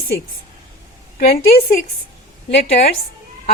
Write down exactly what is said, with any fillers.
twenty-six. twenty-six letters